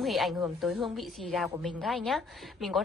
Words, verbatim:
hề ảnh hưởng tới hương vị xì gà của mình các anh nhá. Mình có